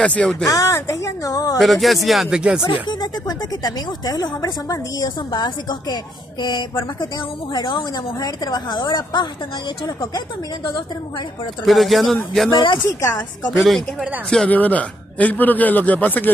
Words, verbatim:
¿Qué hacía usted? Antes ya no. ¿Pero qué sí. hacía antes? ¿Qué hacía? Pero es que date cuenta que también ustedes los hombres son bandidos, son básicos, que, que por más que tengan un mujerón, una mujer trabajadora, pa, están ahí hechos los coquetos, mirando dos, tres mujeres por otro pero lado. Pero ya no, ya no. ¿Verdad, chicas? Comenten, pero, que es verdad. Sí, es verdad. Es, pero que lo que pasa es que